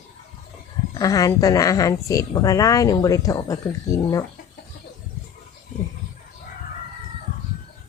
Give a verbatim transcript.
อาหารตอนนั้นอาหารเสร็จบกระไล่หนึ่งบริโภคกับเพิ่นกินเนาะ